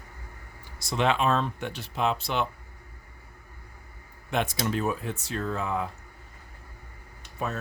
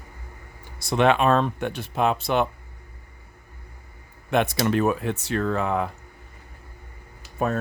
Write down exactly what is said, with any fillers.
So that arm that just pops up, that's going to be what hits your uh,